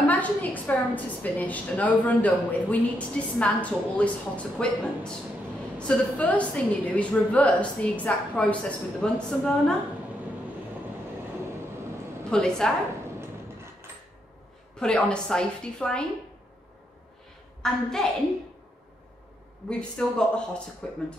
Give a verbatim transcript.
Imagine the experiment is finished and over and done with. We need to dismantle all this hot equipment. So the first thing you do is reverse the exact process with the Bunsen burner. Pull it out. Put it on a safety flame. And then we've still got the hot equipment